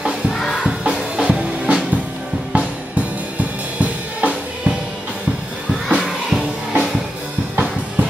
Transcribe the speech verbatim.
(no speech)